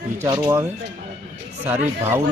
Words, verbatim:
વિચારો આવે, સારી ભાવ